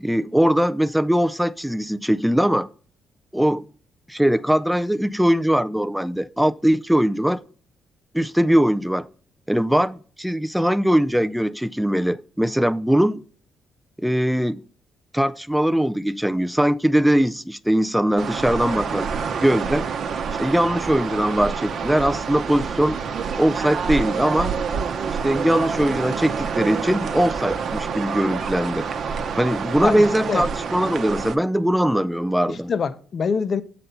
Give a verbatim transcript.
e, orada mesela bir offside çizgisi çekildi ama o şeyde kadrajda üç oyuncu var normalde. Altta iki oyuncu var. Üstte bir oyuncu var. Yani V A R çizgisi hangi oyuncuya göre çekilmeli? Mesela bunun e, tartışmaları oldu geçen gün. Sanki de, de işte insanlar dışarıdan bakan gözler işte yanlış oyuncudan V A R çektiler. Aslında pozisyon offside değildi ama işte yanlış oyuncudan çektikleri için offside'miş gibi görüntülendi. Hani buna benzer tartışmalar oluyor mesela. Ben de bunu anlamıyorum V A R'da. İşte bak benim dedim